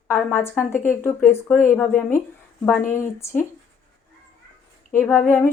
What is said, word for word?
আর মাঝখান থেকে একটু প্রেস করে এইভাবে আমি বানিয়ে নিচ্ছি। এইভাবে আমি